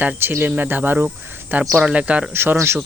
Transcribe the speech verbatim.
তার ছেলে মেধা বাড়ুক, তার পড়ালেখার স্মরণশক্তি